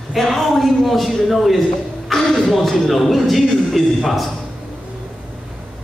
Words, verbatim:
And all he wants you to know is, I just want you to know, with Jesus, is it possible?